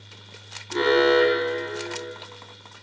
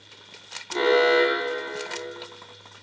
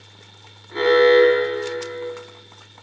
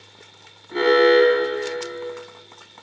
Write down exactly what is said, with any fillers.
(no speech)